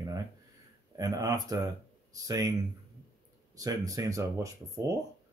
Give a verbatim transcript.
you know. And after seeing certain scenes I watched before,